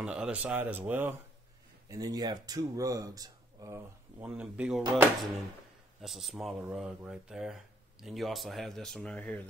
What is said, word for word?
on the other side as well. And then you have two rugs, uh, one of them big old rugs, and then that's a smaller rug right there. Then you also have this one right here.